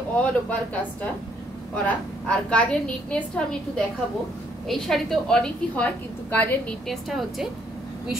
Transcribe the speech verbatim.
All over কাজটা করা। আর কাজের নিটনেসটা আমি একটু দেখাবো। এই শাড়িতে অনেকই হয়, কিন্তু কাজের নিটনেসটা হচ্ছে খুবই